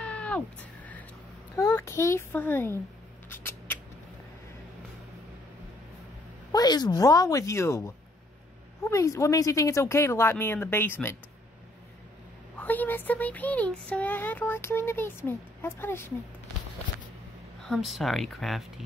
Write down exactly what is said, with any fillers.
out. Okay, fine. What is wrong with you? What makes, what makes you think it's okay to lock me in the basement? Well, you messed up my paintings, so I had to lock you in the basement as punishment. I'm sorry, Crafty.